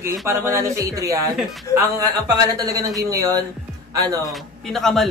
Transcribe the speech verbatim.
game para manalo si Adrian. ang ang pangalan talaga ng game ngayon, ano, pinakamali.